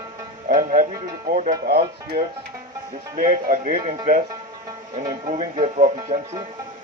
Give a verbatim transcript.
I am happy to report that all skiers displayed a great interest in improving their proficiency.